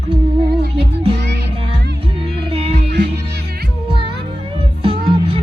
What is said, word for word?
กูเห็นอยู่รำไรสวรรค์โสภ